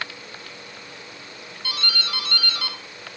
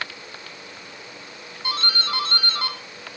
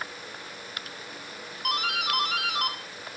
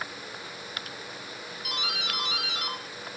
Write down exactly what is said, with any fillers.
(no speech)